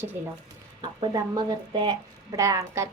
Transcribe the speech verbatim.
ഇല്ലല്ലോ. അപ്പോൾ ഇത് അമ്മ വെറുതെ ഇവിടെ ആൾക്കാർ